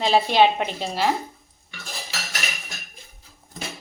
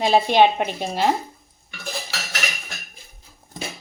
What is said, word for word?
எல்லாத்தையும் ஆட் பண்ணிக்கோங்க.